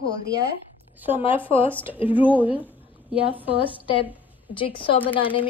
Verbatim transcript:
खोल दिया है। सो so, हमारा फर्स्ट रूल या फर्स्ट स्टेप जिगसॉ बनाने में